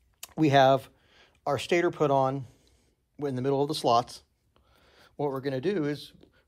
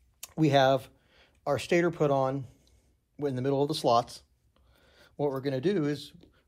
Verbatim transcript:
we have our stator put on in the middle of the slots. What we're going to do is